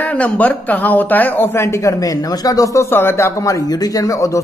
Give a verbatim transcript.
Number कहां होता है ऑफलाइन टिकट में। नमस्कार दोस्तों, स्वागत है आपका हमारे यूट्यूब चैनल में। और दोस्तों